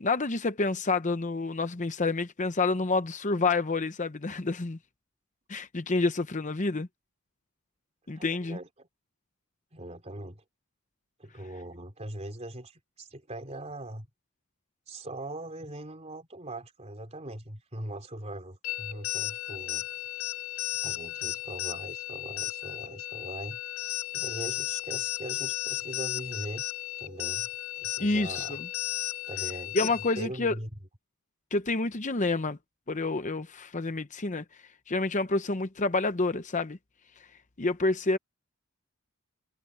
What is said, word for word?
Nada disso é pensado no nosso bem-estar, é meio que pensado no modo survival ali, sabe? Da- da- De quem já sofreu na vida. Entende? É, exatamente. Tipo, muitas vezes a gente se pega só vivendo no automático, exatamente, no modo survival. Então, tipo, a gente só vai, só vai, só vai, só vai. E aí a gente esquece que a gente precisa viver também. Precisa, Isso. tá ligado? E é uma coisa Viver o que eu, mínimo. que eu tenho muito dilema por eu, eu fazer medicina. Geralmente é uma profissão muito trabalhadora, sabe? E eu percebo